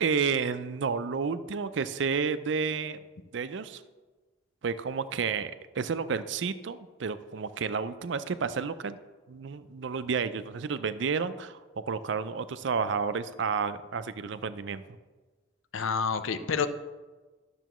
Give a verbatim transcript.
Eh, no, lo último que sé de, de ellos fue como que ese localcito, pero como que la última vez que pasé el local no, no los vi a ellos. No sé si los vendieron o colocaron otros trabajadores a, a seguir el emprendimiento. Ah, ok. Pero